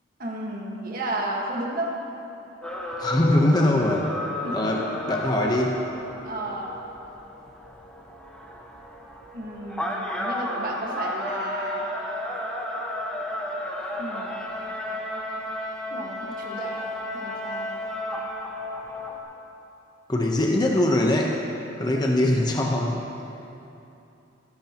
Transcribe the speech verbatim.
Ừm, nghĩa là không đúng đâu. Không đúng đâu mà. Rồi, bạn hỏi đi. Ờ, ừm, nhưng mà bạn có phải là ừm, hoàng hôn chủ đạo hay sao? Câu đấy dễ nhất luôn rồi đấy. Câu đấy gần như là cho.